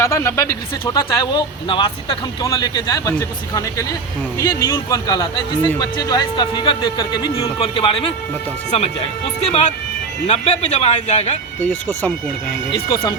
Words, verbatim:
ज़्यादा नब्बे डिग्री से छोटा, चाहे वो नवासी तक हम क्यों ना लेके जाएं बच्चे को सिखाने के लिए, ये न्यूनकॉर्न कहलाता है, जिससे बच्चे जो है इसका फिगर देख करके भी न्यूनकॉर्न के बारे में समझ जाएगा। उसके बाद नब्बे पे जब आ जाएगा तो इसको समकोण कहेंगे, इसको सम